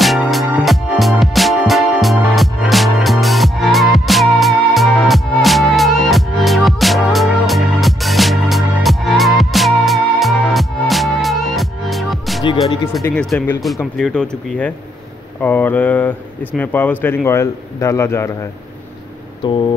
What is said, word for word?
जी गाड़ी की फ़िटिंग इस टाइम बिल्कुल कंप्लीट हो चुकी है और इसमें पावर स्टीयरिंग ऑयल डाला जा रहा है। तो